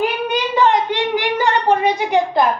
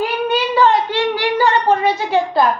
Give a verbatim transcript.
তিন দিন ধরে তিন দিন ধরে পড়ে রয়েছে কেকটা।